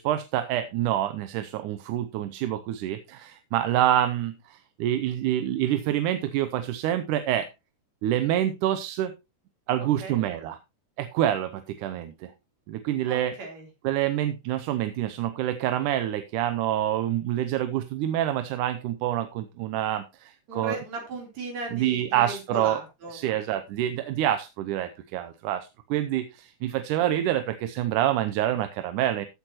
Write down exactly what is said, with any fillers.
Risposta è no, nel senso un frutto, un cibo così, ma la mhmm, i il il il riferimento che io faccio sempre è le Mentos al gusto Okay. mela. È quello praticamente. Le quindi le Okay. quelle men non son mentine, sono quelle caramelle che hanno un un leggero gusto di mela, ma c'hanno anche un po' una con una Un re co una puntina di di di aspro sì, mentolato. esatto, di d di aspro direi più che altro, aspro. Quindi mi faceva ridere perché sembrava mangiare una caramelle.